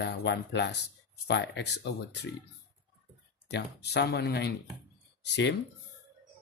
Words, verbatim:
one plus five x over three. Yang sama dengan ini. Same.